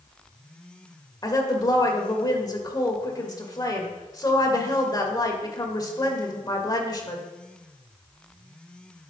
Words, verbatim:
As at the blowing of the winds a coal quickens to flame, so I beheld that light become resplendent at my blandishment.